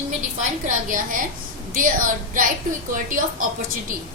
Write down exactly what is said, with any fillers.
में डिफाइन करा गया है right to equality of opportunity.